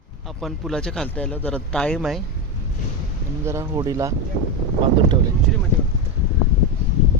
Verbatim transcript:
आपण पुलाच्या खालती आलो, जरा टाईम आहे, जरा होडीला बांधून ठेवले.